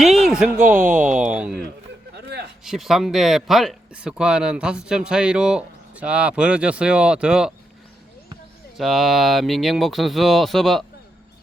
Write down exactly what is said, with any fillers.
킹 성공. 십삼 대 팔. 스코어는 다섯 점 차이로 자 벌어졌어요. 더 자 민경목 선수 서버